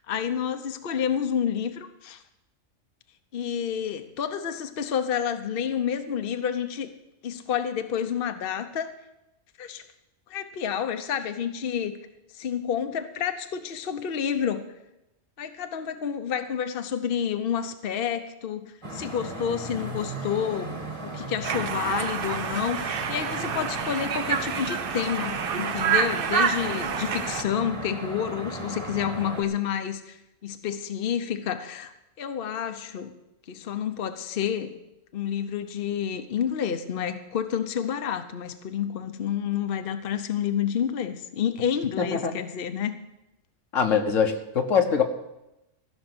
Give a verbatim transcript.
Aí nós escolhemos um livro e todas essas pessoas, elas leem o mesmo livro, a gente escolhe depois uma data, faz tipo um happy hour, sabe? A gente se encontra para discutir sobre o livro. Aí cada um vai, vai conversar sobre um aspecto, se gostou, se não gostou, o que, que achou válido ou não. E aí você pode escolher qualquer tipo de tema, entendeu? Desde de ficção, terror, ou se você quiser alguma coisa mais específica. Eu acho que só não pode ser um livro de inglês, não é cortando seu barato, mas por enquanto não, não vai dar para ser um livro de inglês. Em, em inglês, quer dizer, né? Ah, mas eu acho que eu posso pegar